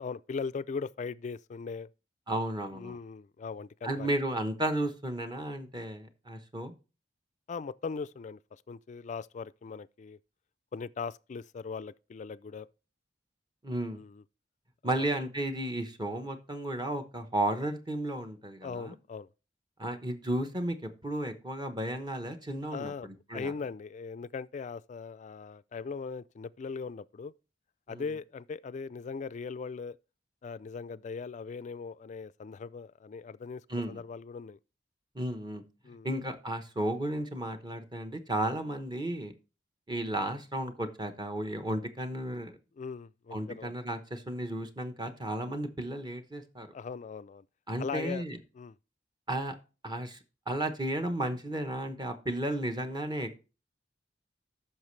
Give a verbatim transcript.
అవును. పిల్లలతోటి గూడా ఫైట్ జేస్తుండే. అవునవును. హ్మ్. ఆ! ఒంటికాలు అది మీరు లాగి అంతా జూస్తుండేనా అంటే ఆ షో? ఆ! మొత్తం జూస్తుండే అండి. ఫస్ట్ నుంచి లాస్ట్ వరకి మనకి కొన్ని టాస్క్‌లిస్తారు వాళ్ళకి పిల్లలకి గూడా. హ్మ్. హ్మ్. మళ్ళీ ఆహ్, అంటే ఇది ఈ షో మొత్తం గూడా ఒక హారర్ థీమ్‌లో ఉంటది గదా! అవును. అవును. ఆ! ఇది చూస్తే మీకెప్పుడు ఎక్కువగా భయం గాలేదా ఆ! చిన్నగున్నప్పుడు? ఇప్పుడు గాదు. అయిందండి. ఎందుకంటే ఆ స ఆ టైంలో మనం చిన్న పిల్లలుగా ఉన్నప్పుడు అదే హ్మ్. అంటే అదే నిజంగా రియల్ వరల్డ్ ఆహ్, నిజంగా దయ్యాలు అవేనేమో అనే సందర్భం అని అర్థం చేసుకున్న హ్మ్. సందర్భాలు గూడా ఉన్నాయి. హ్మ్. హ్మ్. హ్మ్. ఇంకా ఆ షో గురించి మాట్లాడితే అండి చాలామంది ఈ లాస్ట్ రౌండ్‌కొచ్చాక ఒయ్ ఒంటి కన్ను హ్మ్. ఒంటి ఒంటికన్ను కన్ను రాక్షసుడిని జూసినంక చాలామంది పిల్లలు ఏడ్చేస్తారు. అవునవునవును. అంటే అలాగా హ్మ్. ఆహ్, ఆ ష్ అలా చేయడం మంచిదేనా? అంటే ఆ పిల్లలు నిజంగానే